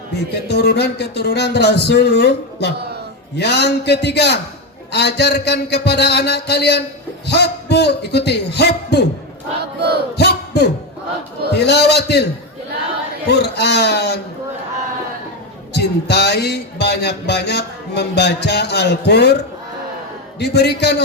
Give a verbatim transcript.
di keturunan-keturunan Rasulullah. Yang ketiga, ajarkan kepada anak kalian hubbu, ikuti hubbu, hubbu, hubbu, tilawatil Quran. Cintai banyak-banyak membaca Al-Qur'an. Diberikan